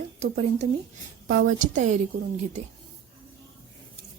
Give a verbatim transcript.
तोपर्यंत मी पावाची तयारी करून घेते.